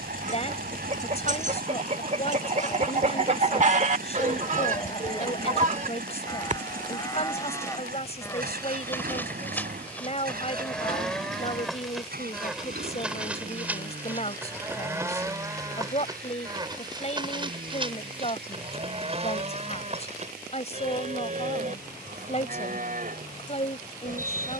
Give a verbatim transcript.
Then, the time spot right in the side, shown forward at the lower edge of the great spot, and fantastic harass as they swayed in front of us, now hiding down, now revealing through their quicksilver interweavings the mounts of clouds. Abruptly, the flaming pyramid darkened, went out. I saw Morgana, floating, clothed in shadow.